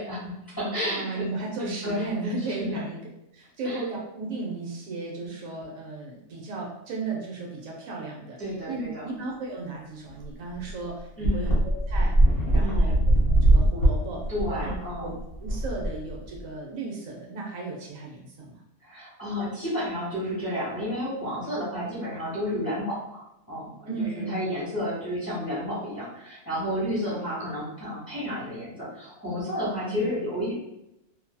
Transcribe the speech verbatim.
啊，我还做上海的这个。哪一个最后要固定一些，就是说，呃，比较真的就是比较漂亮的。对的那你对的。一般会有哪几种？你刚才说你会用嗯。菠菜，然后会嗯。用这个胡萝卜，对，然后有嗯。红色的，有这个绿色的，那还有其他颜色吗？啊，基本上就是这两个，因为黄色的话基本上都是元宝嘛，哦，就是它的嗯。颜色就是像元宝一样，然后绿色的话可能，呃，配上一个颜色，红色的话其实有一